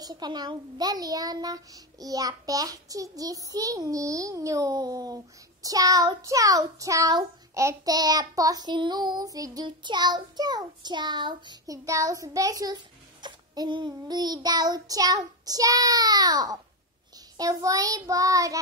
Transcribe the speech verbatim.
Esse canal da Liana e aperte de sininho. Tchau, tchau, tchau. Até a próxima vídeo. Tchau, tchau, tchau. E dá os beijos. E dá o tchau, tchau. Eu vou embora.